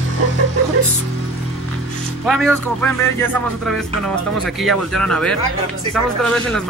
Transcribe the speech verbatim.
Bueno amigos, como pueden ver ya estamos otra vez, bueno, estamos aquí, ya voltearon a ver. Estamos otra vez en las